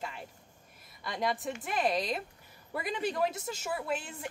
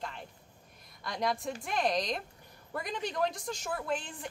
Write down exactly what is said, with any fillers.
guide. Uh, now today, we're going to be going just a short ways